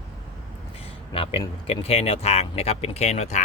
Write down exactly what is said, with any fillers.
นะเป็นเป็นแค่แนวทางนะครับเป็นแค่แนวทาง